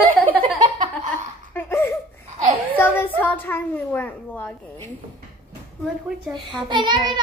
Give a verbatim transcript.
So this whole time we weren't vlogging. Look what just happened.